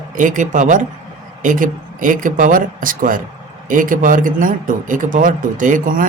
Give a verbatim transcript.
ए के पावर ए के ए के पावर स्क्वायर, ए के पावर कितना टू, ए के पावर टू, तो ए कहाँ